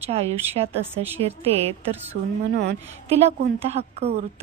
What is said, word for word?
च्या आयुष्यात असं शिरते तर सून म्हणून तिला कोणता हक्क उरतो?